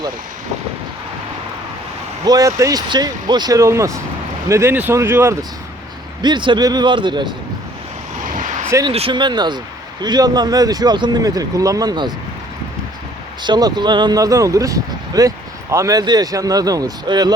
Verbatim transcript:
Bu hayatta hiçbir şey boş yere olmaz. Nedeni sonucu vardır. Bir sebebi vardır her şeyin. Senin düşünmen lazım. Yüce Allah'ın verdiği şu akıl nimetini kullanman lazım. İnşallah kullananlardan oluruz ve amelde yaşayanlardan oluruz. Öyle